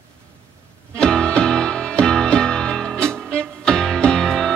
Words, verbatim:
(no speech)